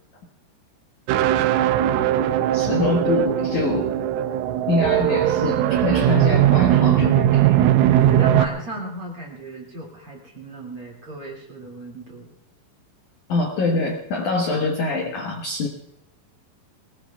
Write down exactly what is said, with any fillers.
此后就就应该也是准备穿件外套。觉得晚上的话，感觉就还挺冷的，个位数的温度。哦，对对，那到时候就在啊室